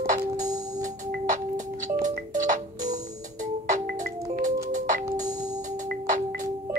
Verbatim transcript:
(no speech)